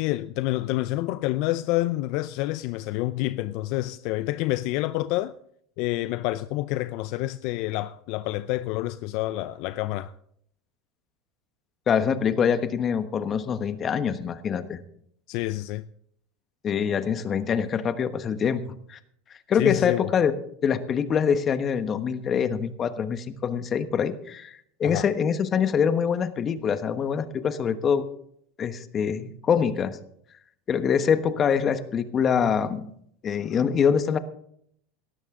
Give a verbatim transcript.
Sí, te, men- te menciono porque alguna vez estaba en redes sociales y me salió un clip, entonces este, ahorita que investigué la portada, eh, me pareció como que reconocer este, la, la paleta de colores que usaba la, la cámara. Claro, esa película ya que tiene por lo menos unos veinte años, imagínate. Sí, sí, sí. Sí, ya tiene sus veinte años, qué rápido pasa el tiempo. Creo que Sí, sí, esa sí. época de, de las películas de ese año, del dos mil tres, dos mil cuatro, dos mil cinco, dos mil seis, por ahí, en, ese, Ajá. en esos años salieron muy buenas películas, ¿ah? Muy buenas películas, sobre todo este, cómicas. Creo que de esa época es la película eh, ¿Y dónde, y dónde están las